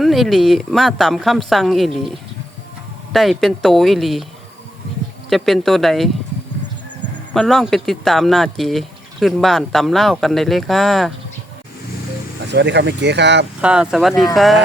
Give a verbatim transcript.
อีหลีมาตามคำสั่งอีหลีได้เป็นโตอีหลีจะเป็นตัวใดมาล่องไปติดตามหน้าจีพื้นบ้านตำเล่ากันได้เลยค่ะสวัสดีครับแม่เก๋ครับค่ะสวัสดีค่ะ